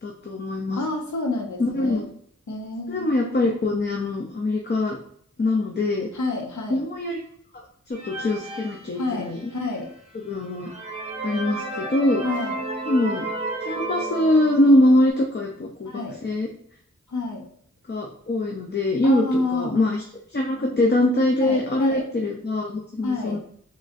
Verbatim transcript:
だと思います。ああ、そうなんですね。うん、でもやっぱりこうね、あのアメリカなので、はいはい、日本よりちょっと気をつけなきゃいけない部分はありますけど、はいはい、でもキャンパスの周りとかやっぱこう学生が多いので、はいはい、夜とかまあ一人じゃなくて団体で歩いてれば別にその